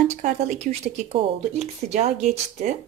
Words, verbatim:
Çıkartalı iki üç dakika oldu. İlk sıcağı geçti.